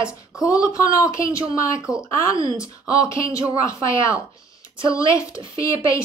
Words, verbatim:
Call upon Archangel Michael and Archangel Raphael to lift fear-based